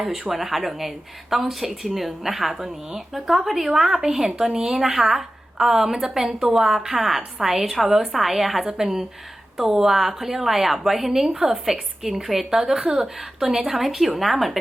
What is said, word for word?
ชัวร์นะคะเดี๋ยวไงต้องเช็คอีกทีนึงนะคะตัวนี้แล้วก็พอดีว่าไปเห็นตัวนี้นะคะเอ่อมันจะเป็นตัวขนาดไซส์ travel size นะคะจะเป็นตัวเขาเรียกอะไรอะ brightening perfect skin creator ก็คือตัวนี้จะทำให้ผิวหน้าเหมือนเป็น